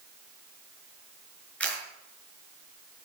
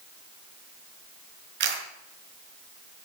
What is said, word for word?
(no speech)